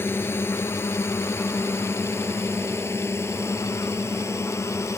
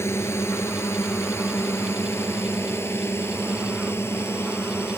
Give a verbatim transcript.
(no speech)